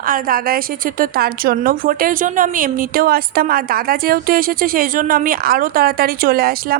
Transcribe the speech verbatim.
আর দাদা এসেছে তো তার জন্য। ভোটের জন্য আমি এমনিতেও আসতাম, আর দাদা যেহেতু এসেছে সেই জন্য আমি আরও তাড়াতাড়ি চলে আসলাম।